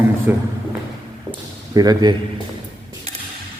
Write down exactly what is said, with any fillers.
Belediye